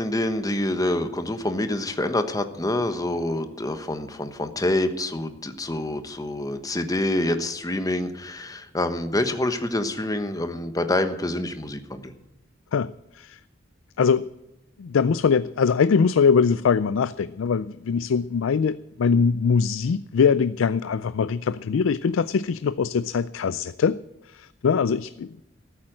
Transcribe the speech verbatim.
in denen die der Konsum von Medien sich verändert hat, ne, so d von von von Tape zu d zu zu C D, jetzt Streaming. Ähm, welche Rolle spielt denn Streaming, ähm, bei deinem persönlichen Musikwandel? Ha. Also, da muss man ja also, eigentlich muss man ja über diese Frage mal nachdenken, ne? Weil wenn ich so meine meinen Musikwerdegang einfach mal rekapituliere, ich bin tatsächlich noch aus der Zeit Kassette, ne? Also, ich